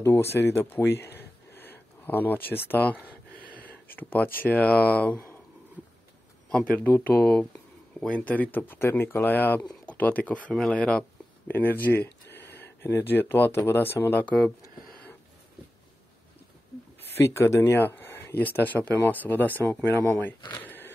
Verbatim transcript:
două serii de pui anul acesta și după aceea am pierdut o, o întărită puternică la ea, cu toate că femeia era energie, energie toată. Vă dați seama, dacă fică din ea este așa pe masă, vă dați seama cum era mama ei.